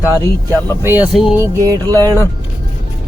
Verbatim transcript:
ਤਾਰੀ ਚੱਲ ਪਏ ਅਸੀਂ ਗੇਟ ਲੈਣ।